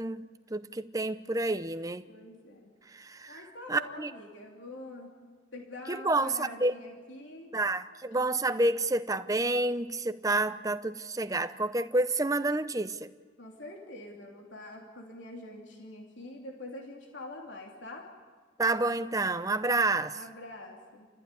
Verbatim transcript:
tudo que tem por aí, né? Pois é. Mas tá bom, Ai, amiga. Eu vou ter que dar que uma bom saber, paradinha aqui. tá? Que bom saber que você tá bem, que você tá, tá tudo sossegado. Qualquer coisa você manda notícia. Com certeza. Eu vou estar fazendo minha jantinha aqui e depois a gente fala mais, tá? Tá bom, então. Um abraço. Abraço.